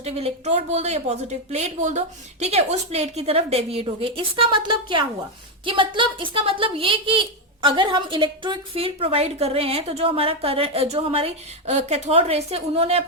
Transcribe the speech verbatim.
Positive electrode बोल दो या पॉजिटिव प्लेट बोल दो, ठीक है, उस प्लेट की तरफ डेविएट हो गए। इसका मतलब क्या हुआ कि मतलब इसका मतलब ये कि अगर हम इलेक्ट्रिक फील्ड प्रोवाइड कर रहे हैं तो जो हमारा करंट, जो हमारी कैथोड रेस है उन्होंने